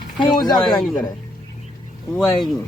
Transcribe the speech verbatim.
હું ઝઘડા નહીં કરે કુવાઈ ગયું